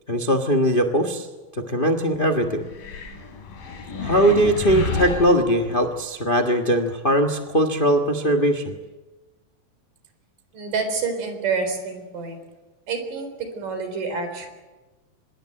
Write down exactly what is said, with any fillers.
and social media posts documenting everything. How do you think technology helps rather than harms cultural preservation? That's an interesting point. I think technology actually